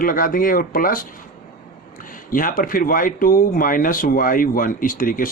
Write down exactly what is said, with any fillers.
लगा देंगे और प्लस यहाँ पर फिर Y to minus Y one इस तरीके से